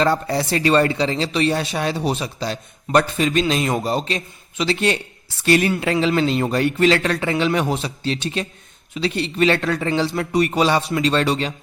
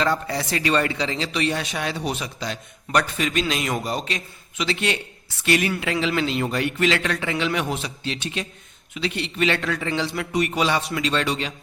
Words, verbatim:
अगर आप ऐसे डिवाइड करेंगे तो यह शायद हो सकता है, बट फिर भी नहीं होगा। ओके, सो देखिए स्केलिन ट्रायंगल में नहीं होगा, इक्विलैटरल ट्रायंगल में हो सकती है। ठीक है, सो देखिए इक्विलैटरल ट्रायंगल्स में टू इक्वल हाफ्स में डिवाइड हो गया।